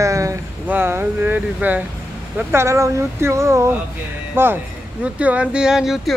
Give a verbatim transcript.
Vâng, đi về. Lát ta đã làm YouTube rồi. Okay. Vâng, YouTube anh đi ăn YouTube.